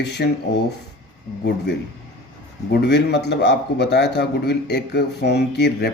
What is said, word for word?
Creation of goodwill. Goodwill मतलब आपको बताया था, गुडविल एक फॉर्म की